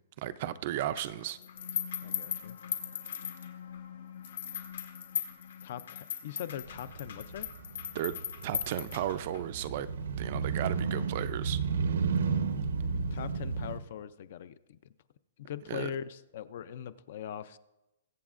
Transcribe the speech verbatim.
Like top three options. I got you. Top ten. You said they're top ten. What's right? They're top ten power forwards, so like you know they gotta be good players. Top ten power forwards, they gotta get be good play- good players yeah. that were in the playoffs